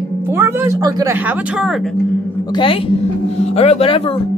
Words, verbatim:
Four of us are gonna have a turn, okay? Alright, whatever.